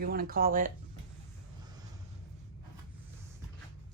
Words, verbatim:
you want to call it.